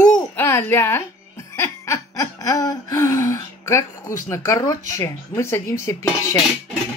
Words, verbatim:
У, аля. Как вкусно. Короче, мы садимся пить чай.